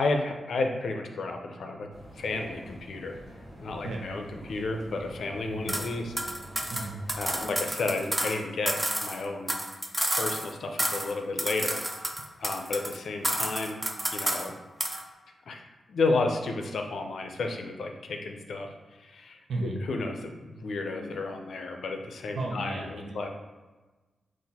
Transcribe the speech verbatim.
I had, I had pretty much grown up in front of a family computer. Not like my own computer, but a family one at least. Uh, like I said, I didn't, I didn't get my own personal stuff until a little bit later. Um, but at the same time, you know, I did a lot of stupid stuff online, especially with like Kik and stuff. Mm-hmm. Who knows the weirdos that are on there, but at the same oh, time, it was like,